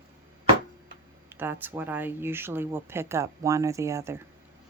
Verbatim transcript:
That's what I usually will pick up, one or the other.